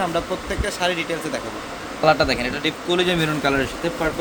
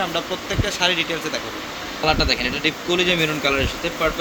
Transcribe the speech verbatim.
আমরা প্রত্যেকটা শাড়ি ডিটেইলসে দেখাবো। কালারটা দেখেন, এটা ডিপ কলিজা মেরুন কালারের সাথে পার্পল